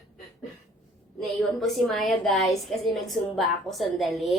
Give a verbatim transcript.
Naiwan po si Maya guys kasi nagsumba ako sandali.